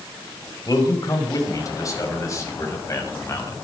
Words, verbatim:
Will you come with me to discover the secret of Phantom Mountain?